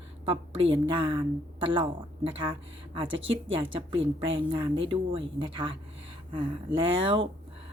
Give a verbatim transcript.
ปรับเปลี่ยนงานตลอดนะคะอาจจะคิดอยากจะเปลี่ยนแปลงงานได้ด้วยนะคะแล้ว